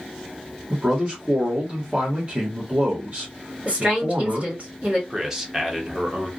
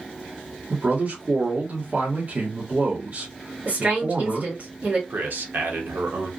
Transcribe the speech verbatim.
The brothers quarreled and finally came to blows. A strange former, incident in the... Chris added her own